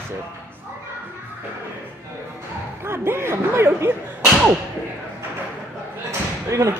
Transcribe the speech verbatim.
Shit. God damn, you might have did. Oh! Are you gonna